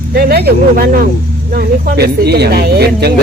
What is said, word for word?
ได้ได้อยู่มือว่าน้องน้องมีความรู้สึกจังได๋